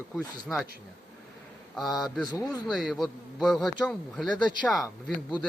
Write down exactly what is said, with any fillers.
якесь значення. А безглуздий, от багатьом глядачам він буде